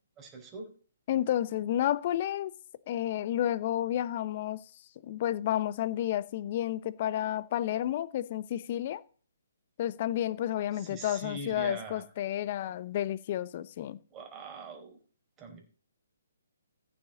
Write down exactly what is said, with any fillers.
hacia el sur. Entonces, Nápoles, eh, luego viajamos, pues vamos al día siguiente para Palermo, que es en Sicilia. Entonces también, pues obviamente todas son ciudades Sicilia, costeras, deliciosos, sí. wow, también.